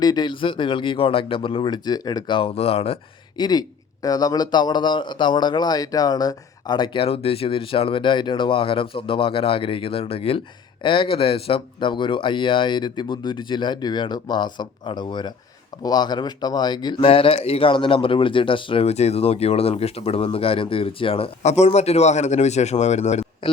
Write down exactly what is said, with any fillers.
Details നിങ്ങൾക്ക് ഈ contact നമ്പറിൽ വിളിച്ച് എടുക്കാവുന്നതാണ്. ഇനി നമ്മൾ തവണ തവണകളായിട്ടാണ് അടയ്ക്കാൻ ഉദ്ദേശിക്കുന്നത്, ഇൻസ്റ്റാൾമെൻ്റ് ആയിട്ടാണ് വാഹനം സ്വന്തമാക്കാൻ ആഗ്രഹിക്കുന്നുണ്ടെങ്കിൽ ഏകദേശം നമുക്കൊരു അയ്യായിരത്തി മുന്നൂറ്റി ചില രൂപയാണ് മാസം അടവ് വരിക. അപ്പോൾ വാഹനം ഇഷ്ടമായെങ്കിൽ നേരെ ഈ കാണുന്ന നമ്പറിൽ വിളിച്ച് ടെസ്റ്റ് ഡ്രൈവ് ചെയ്ത് നോക്കിയോളൂ, നിങ്ങൾക്ക് ഇഷ്ടപ്പെടുമെന്ന കാര്യം തീർച്ചയാണ്. അപ്പോൾ മറ്റൊരു വാഹനത്തിൻ്റെ വിശേഷമായി വരുന്നവർ